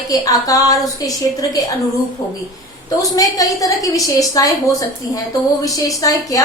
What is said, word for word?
के आकार उसके क्षेत्र के अनुरूप होगी। तो उसमें कई तरह की विशेषताएं हो सकती हैं। तो वो विशेषताएं क्या